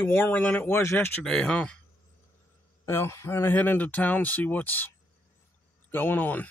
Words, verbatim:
Warmer than it was yesterday, huh? Well, I'm gonna head into town, see what's going on.